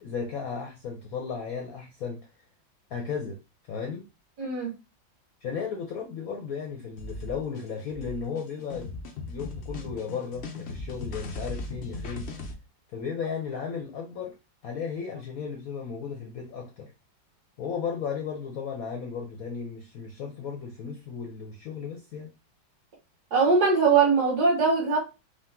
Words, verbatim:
ذكائها احسن، تطلع عيال احسن، هكذا. فاهماني؟ امم. عشان هي اللي بتربي برضه يعني في, ال- في الاول وفي الاخير، لان هو بيبقى يوم كله يا بره يا في الشغل يا مش عارف فين يا فين. فبيبقى يعني العامل الاكبر عليها هي، عشان هي اللي بتبقى موجوده في البيت اكتر. وهو برضه عليه برضه طبعا عامل برضه تاني، مش مش شرط برضه الفلوس وال- والشغل بس يعني. عموما هو الموضوع ده وجهة